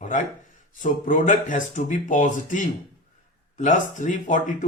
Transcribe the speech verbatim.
All right. So product has to be positive. Plus three forty-two